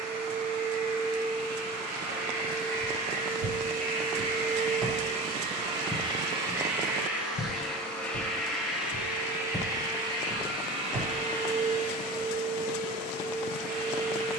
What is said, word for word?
(no speech)